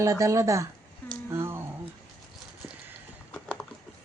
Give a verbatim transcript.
Lada-lada. Hmm. Oo.